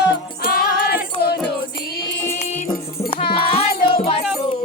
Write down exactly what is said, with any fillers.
আর কোনোদিন ভালোবাসো।